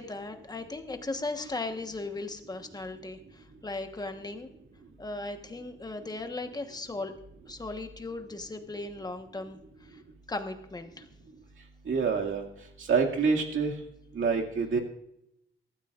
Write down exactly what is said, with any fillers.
That I think exercise style is reveals personality, like running. uh, I think uh, they are like a sol- solitude discipline long term commitment. Yeah, yeah. Cyclists like they